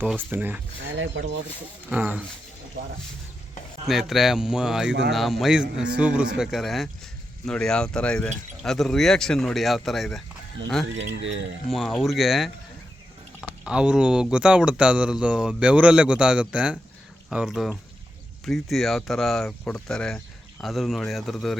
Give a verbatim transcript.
ತೋರಿಸ್ತೀನಿ. ಹಾಂ ಸ್ನೇಹಿತರೆ, ಮ ಇದನ್ನು ಮೈ ಸೂಬ್ರಿಸ್ಬೇಕಾರೆ ನೋಡಿ ಯಾವ ಥರ ಇದೆ, ಅದ್ರ ರಿಯಾಕ್ಷನ್ ನೋಡಿ ಯಾವ ಥರ ಇದೆ. ಅವ್ರಿಗೆ ಅವರು ಗೊತ್ತಾಗ್ಬಿಡುತ್ತೆ, ಅದರದ್ದು ಬೆವರಲ್ಲೇ ಗೊತ್ತಾಗುತ್ತೆ ಅವ್ರದ್ದು ಪ್ರೀತಿ ಯಾವ ಥರ ಕೊಡ್ತಾರೆ. ಅದ್ರ ನೋಡಿ ಅದ್ರದ್ದು